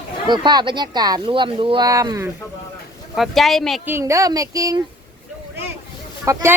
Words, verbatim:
เบิกผ้าบรรยากาศรวมรวมขอบใจแม่กิ่งเด้อแม่กิ่งขอบใจ